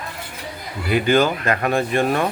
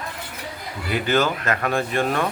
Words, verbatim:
video দেখানোর জন্য